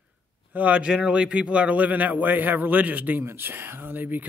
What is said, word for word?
Uh, generally, people that are living that way have religious demons. Uh, they become